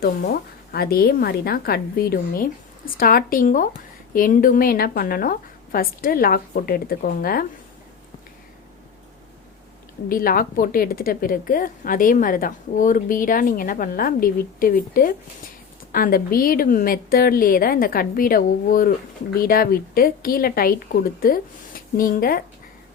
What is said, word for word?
பார்த்தோமோ அதே மாதிரி தான் கட் பீடுமே ஸ்டார்டிங்கும் எண்டுமே என்ன பண்ணணும், ஃபஸ்ட்டு லாக் போட்டு எடுத்துக்கோங்க. இப்படி லாக் போட்டு எடுத்துட்ட பிறகு அதே மாதிரி தான் ஒரு பீடாக நீங்கள் என்ன பண்ணலாம், இப்படி விட்டு விட்டு அந்த பீடு மெத்தட்லேயே தான் இந்த கட் பீடை ஒவ்வொரு பீடாக விட்டு கீழே டைட் கொடுத்து நீங்கள்